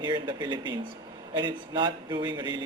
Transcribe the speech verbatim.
here in the Philippines, and it's not doing really